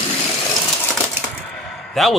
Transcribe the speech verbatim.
That was